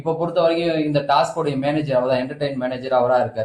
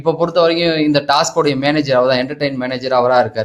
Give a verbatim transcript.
இப்போ பொறுத்த வரைக்கும் இந்த டாஸ்கோடைய மேனேஜர் அவர் தான், என்டர்டெயின் மேனேஜர் அவராக இருக்காரு.